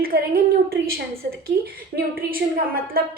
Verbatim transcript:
करेंगे न्यूट्रिशन से कि न्यूट्रिशन का मतलब